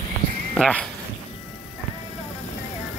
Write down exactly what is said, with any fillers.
Ah.